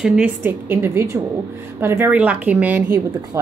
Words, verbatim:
individual, but a very lucky man here with the clothes.